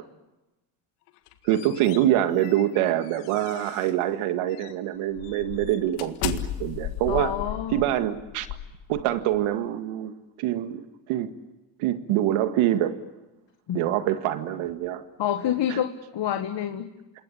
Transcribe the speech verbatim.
คือทุกสิ่งทุกอย่างเนี่ยดูแต่แบบว่าไฮไลท์ไฮไลท์ทั้งนั้นนะไม่ไม่ไม่ได้ดูของจริงส่วนใหญ่เพราะว่าที่บ้านพูดตามตรงนะพี่พี่พี่ดูแล้วพี่แบบเดี๋ยวเอาไปฝันอะไรอย่างเงี้ยอ๋อคือพี่ก็กลัวนิดนึง